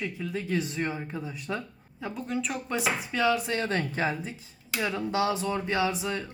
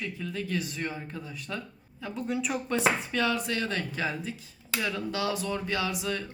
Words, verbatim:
Bu şekilde geziyor arkadaşlar. Ya bugün çok basit bir arızaya denk geldik. Yarın daha zor bir arıza